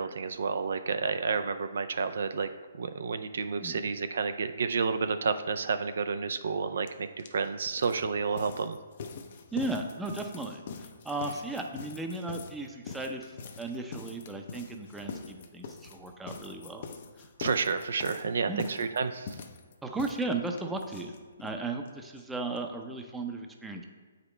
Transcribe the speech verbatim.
building as well. Like I, I remember my childhood, like w- when you do move cities, it kind of get, gives you a little bit of toughness having to go to a new school and like make new friends. Socially, it'll help them. Yeah, no, definitely. Uh, so yeah, I mean, they may not be as excited initially, but I think in the grand scheme of things, this will work out really well. For sure, for sure. And yeah, yeah. thanks for your time. Of course, yeah, and best of luck to you. I, I hope this is a, a really formative experience.